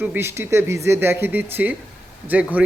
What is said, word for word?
একটু বৃষ্টিতে ভিজে দেখিয়ে দিচ্ছি যে ঘড়ি